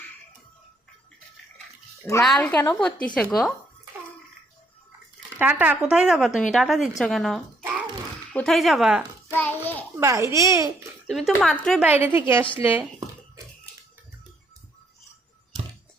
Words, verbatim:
লাল কেন পড়তিছে গো? টাটা, কোথায় যাবা তুমি? টাটা দিচ্ছ কেন? কোথায় যাবা? বাইরে? তুমি তো মাত্রই বাইরে থেকে আসলে।